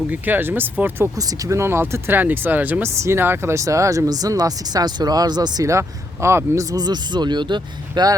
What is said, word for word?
Bugünkü aracımız Ford Focus iki bin on altı Trendix aracımız. Yine arkadaşlar aracımızın lastik sensörü arızasıyla abimiz huzursuz oluyordu ve